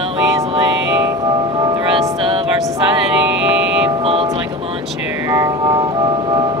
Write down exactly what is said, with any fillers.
Easily, the rest of our society folds like a lawn chair.